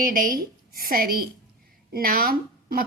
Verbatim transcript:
விடை சரி. நாம்